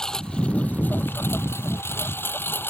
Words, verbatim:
(no speech)